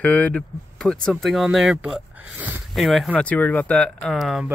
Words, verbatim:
could put something on there, but anyway, I'm not too worried about that. Um, but